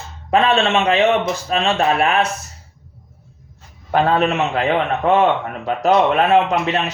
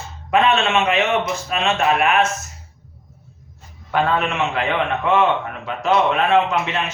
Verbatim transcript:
Panalo naman kayo, boss, ano, Dallas. Panalo naman kayo. Nako, ano ba to? Wala na akong pambilang